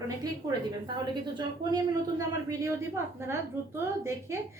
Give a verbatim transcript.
বাটনে ক্লিক করে দিবেন, তাহলে কিন্তু যখনই আমি নতুন আমার ভিডিও দিব আপনারা দ্রুত দেখে